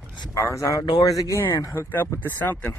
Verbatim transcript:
As far as outdoors again, hooked up with the something.